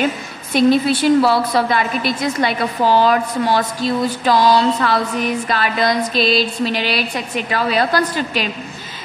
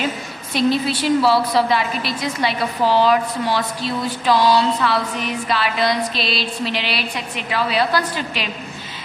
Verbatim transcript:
significant works of the architectures like a forts, mosques, tombs, houses, gardens, gates, minarets, et cetera were constructed.